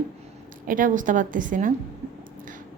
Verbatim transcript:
এটা বুঝতে পারতেছি না।